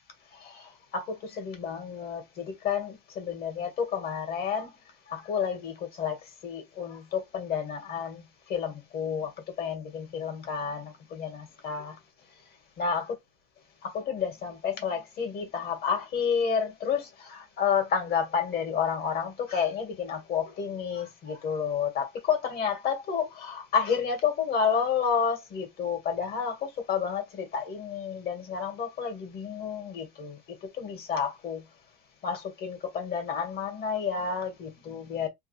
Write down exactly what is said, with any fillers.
Aku tuh sedih banget. Jadi kan sebenarnya tuh kemarin aku lagi ikut seleksi untuk pendanaan filmku. Aku tuh pengen bikin film kan, aku punya naskah. Nah, aku aku tuh udah sampai seleksi di tahap akhir. Terus eh, tanggapan dari orang-orang tuh kayaknya bikin aku optimis gitu loh. Tapi kok ternyata tuh akhirnya tuh aku nggak lolos gitu. Padahal aku suka banget cerita ini dan sekarang tuh aku lagi bingung gitu. Itu tuh bisa aku masukin ke pendanaan mana ya gitu biar